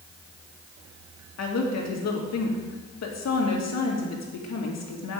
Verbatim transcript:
I looked at his little finger, but saw no signs of its becoming schismatic.